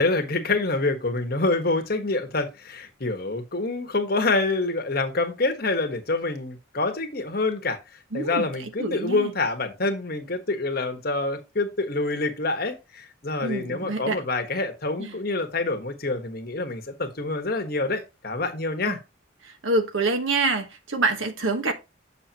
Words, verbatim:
Đấy là cái cách làm việc của mình nó hơi vô trách nhiệm thật, kiểu, cũng không có ai, gọi, làm cam kết hay là để cho mình có trách nhiệm hơn cả. Thành ra Ừm, là mình hãy cứ thử tự buông nha. thả bản thân, mình cứ tự làm cho cứ tự lùi lịch lại ấy. Giờ thì nếu Ừm, mà có một vài cái hệ thống cũng như là thay đổi môi trường thì mình nghĩ là mình sẽ tập trung hơn rất là nhiều đấy. Cảm ơn bạn nhiều nha. Ừ, cố lên nha. Chúc bạn sẽ sớm cải